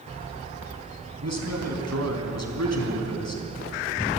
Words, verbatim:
This method of drying was originally invented